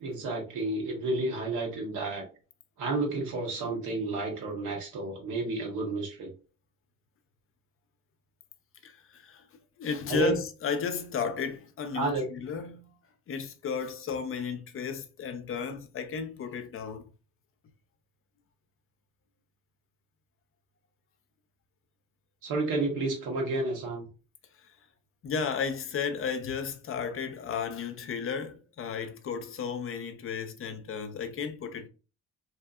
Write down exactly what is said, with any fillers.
Exactly. It really highlighted that I'm looking for something lighter next door, maybe a good mystery. It Alex, just I just started a new Alex, thriller. It's got so many twists and turns. I can't put it down. sorry, can you please come again, Asan? Yeah, I said I just started a new thriller. Uh, it's got so many twists and turns. I can't put it